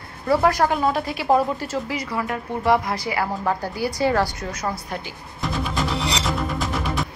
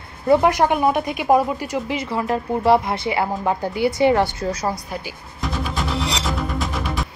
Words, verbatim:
রোববার সকাল নটা থেকে পরবর্তী চব্বিশ ঘন্টার পূর্বাভাসে এমন বার্তা দিয়েছে রাষ্ট্রীয় সংস্থাটি।